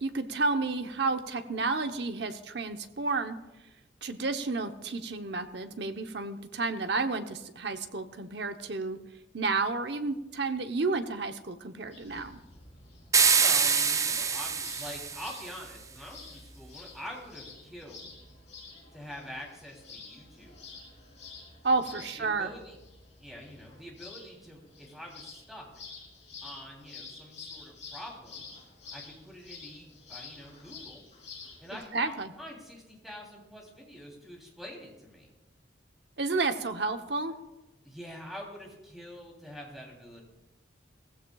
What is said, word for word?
you could tell me how technology has transformed traditional teaching methods, maybe from the time that I went to high school compared to now, or even the time that you went to high school compared to now. Well, I'm, like, I'll be honest, when I was in school, I would have killed to have access to YouTube. Oh, for sure. Ability, yeah, you know, the ability to, if I was stuck on, you know, some sort of problem, I could put it into, uh, you know, Google, and exactly. I could find sixty thousand plus videos to explain it to me. Isn't that so helpful? Yeah, I would have killed to have that ability.